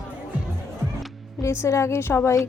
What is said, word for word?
রেসের আগে সবাই